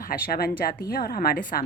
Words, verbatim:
भाषा बन जाती है और हमारे सामने